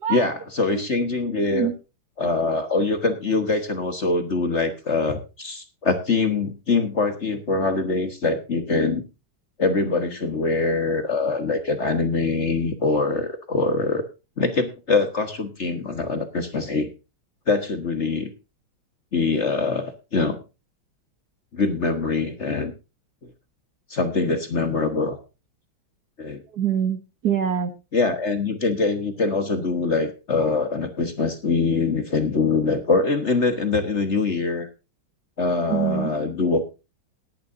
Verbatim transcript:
Yeah, so exchanging the uh or you can you guys can also do like uh a theme theme party for holidays. Like you can everybody should wear uh like an anime or or like a, a costume theme on a, on a Christmas Eve. That should really be uh you know good memory and something that's memorable. And Mhm. Yeah. yeah, and you can get you can also do like uh on a Christmas Eve, you can do like or in, in the in the in the new year, Mhm. uh do